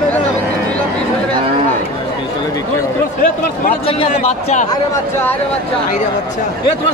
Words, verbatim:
বাচ্চা আরে বাচ্চা আরে বাচ্চা আরে বাচ্চা